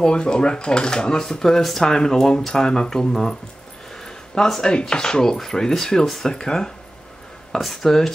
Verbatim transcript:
Oh, we've got a record of that, and that's the first time in a long time I've done that. That's eighty stroke three. This feels thicker. That's thirty.